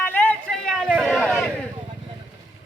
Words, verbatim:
చేయాలి